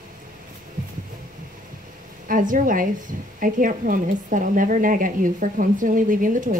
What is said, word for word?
As your wife, I can't promise that I'll never nag at you for constantly leaving the toilet